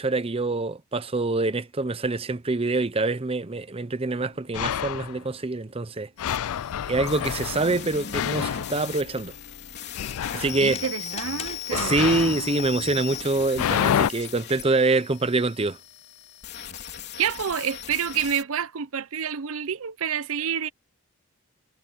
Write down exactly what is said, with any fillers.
Ahora que yo paso en esto, me salen siempre videos y cada vez me, me, me entretiene más porque hay más formas de conseguir. Entonces, es algo que se sabe, pero que no se está aprovechando. Así que, sí, sí, me emociona mucho. Que contento de haber compartido contigo. Ya, pues, espero que me puedas compartir algún link para seguir